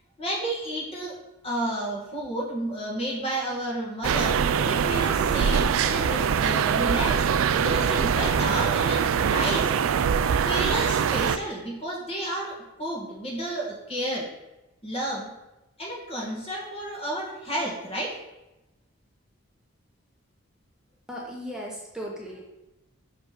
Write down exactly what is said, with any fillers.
When we eat uh, food uh, made by our mother, we feel safe, uh, relaxed, and innocent. But now feel special because they are cooked with the care, love, and a concern for our health, right? Uh, yes, totally.